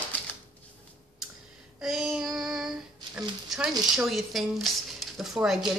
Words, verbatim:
Um, I'm trying to show you things before I get